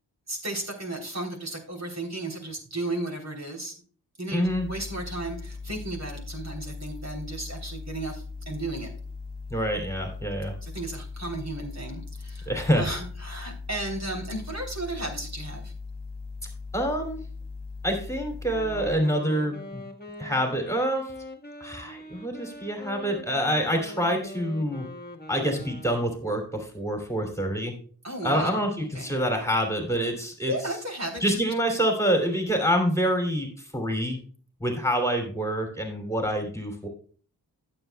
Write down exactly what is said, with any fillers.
stay stuck in that funk of just like overthinking instead of just doing whatever it is. You know, mm-hmm. you waste more time thinking about it sometimes, I think, than just actually getting up and doing it. Right, yeah, yeah, yeah. So I think it's a common human thing. uh, and um, and what are some other habits that you have? Um, I think uh, another habit, uh, would this be a habit? Uh, I, I try to, I guess, be done with work before four thirty. Oh, wow. I, I don't know if you consider that a habit, but it's it's yeah, that's a habit. Just giving myself a, because I'm very free with how I work and what I do for